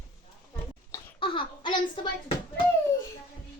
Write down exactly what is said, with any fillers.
Aha, Alanı tabak tutacak.